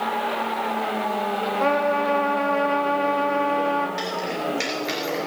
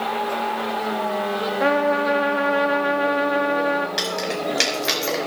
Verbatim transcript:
(no speech)